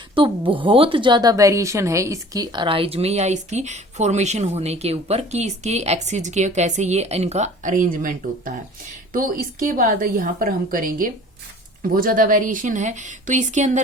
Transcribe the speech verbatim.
तो बहुत ज्यादा वेरिएशन है इसकी अराइज में या इसकी फॉर्मेशन होने के ऊपर कि इसके एक्सिस के कैसे ये इनका अरेंजमेंट होता है। तो इसके बाद यहाँ पर हम करेंगे बहुत ज्यादा वेरिएशन है। तो इसके अंदर